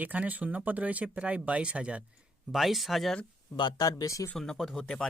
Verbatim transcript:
এখানে শূন্যপদ রয়েছে প্রায় বাইশ হাজার বাইশ হাজার বা তার বেশি শূন্যপদ হতে পারে।